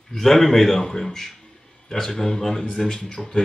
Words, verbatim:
Güzel bir meydan okuymuş. Gerçekten ben de izlemiştim. Çok da